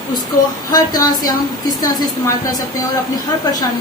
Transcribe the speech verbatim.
उसको हर तरह से हम किस तरह से इस्तेमाल कर सकते हैं और अपनी हर परेशानी